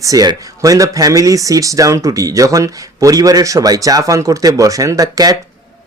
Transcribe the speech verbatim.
chair when the family seats down to টি, যখন পরিবারের সবাই চা পান করতে বসেন, দ্য ক্যাট